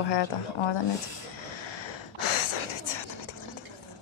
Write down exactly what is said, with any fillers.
Kauheeta. Oota nyt. Oota nyt.